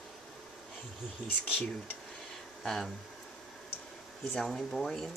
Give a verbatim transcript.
He's cute. Um, he's the only boy in